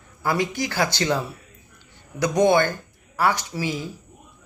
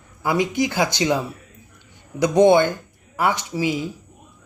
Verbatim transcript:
আমি কি খাচ্ছিলাম? The boy asked me